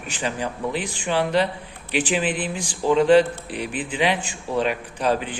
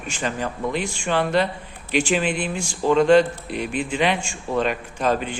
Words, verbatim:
işlem yapmalıyız. Şu anda geçemediğimiz orada bir direnç olarak tabiri